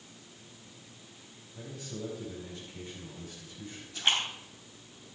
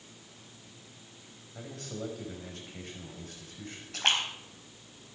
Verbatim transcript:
Having selected an educational institution